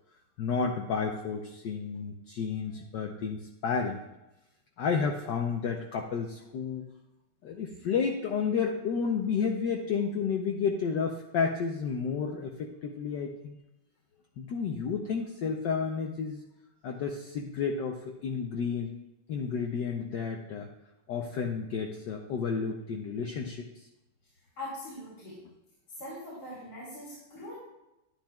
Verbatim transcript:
not by forcing change but inspiring. I have found that couples who reflect on their own behavior tend to navigate rough patches more effectively, I think. Do you think self awareness is uh, the secret of ingredient, ingredient that uh, often gets uh, overlooked in relationships? Absolutely. Self awareness is crucial